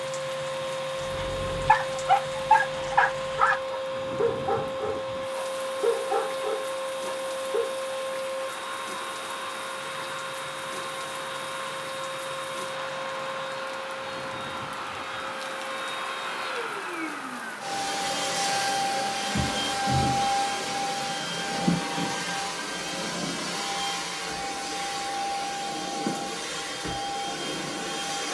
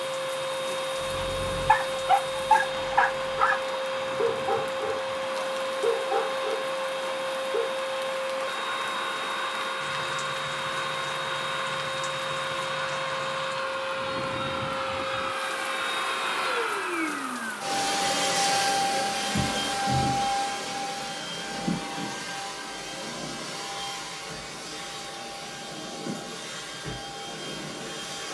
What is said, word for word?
(no speech)